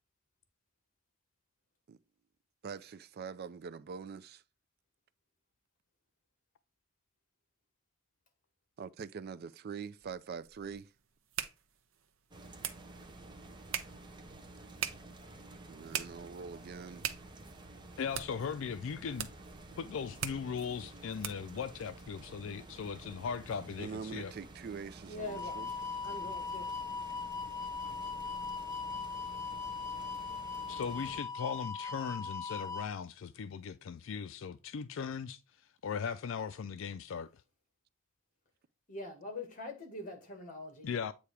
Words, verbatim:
five six five, I'm going to bonus. I'll take another three, five five three. And then I'll roll again. Yeah, so Herbie, if you can put those new rules in the WhatsApp group so they so it's in hard copy, they and can I'm see it. I'm going to take two aces yeah, on this one. I'm going to. So we should call them turns instead of rounds because people get confused. So two turns or a half an hour from the game start. Yeah, well, we've tried to do that terminology. Yeah,